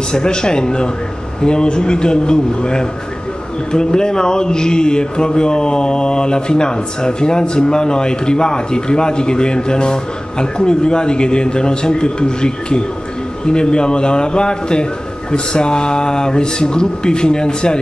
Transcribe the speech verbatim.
Stai facendo? Veniamo subito al dunque. Il problema oggi è proprio la finanza, la finanza in mano ai privati, i privati che diventano, alcuni privati che diventano sempre più ricchi. Quindi abbiamo da una parte questa, questi gruppi finanziari